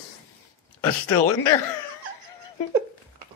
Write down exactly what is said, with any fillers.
It's still in there.